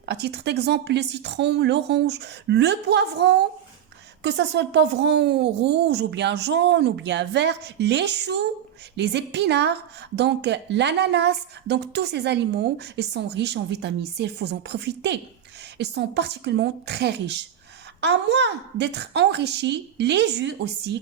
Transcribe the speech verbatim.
À titre d'exemple, le citron, l'orange, le poivron, que ce soit le poivron rouge ou bien jaune ou bien vert, les choux, les épinards, donc l'ananas, donc tous ces aliments, ils sont riches en vitamine C, il faut en profiter. Ils sont particulièrement très riches. À moins d'être enrichis, les jus aussi,